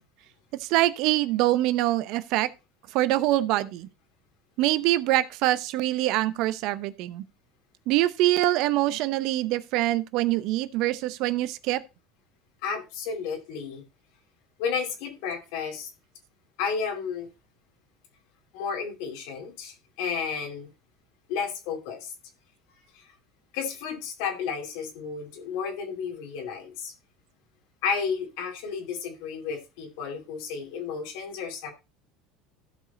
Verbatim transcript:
It's like a domino effect for the whole body. Maybe breakfast really anchors everything. Do you feel emotionally different when you eat versus when you skip? Absolutely. When I skip breakfast, I am more impatient and less focused. Because food stabilizes mood more than we realize. I actually disagree with people who say emotions are separate.